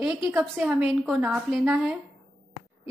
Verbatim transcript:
एक ही कप से हमें इनको नाप लेना है।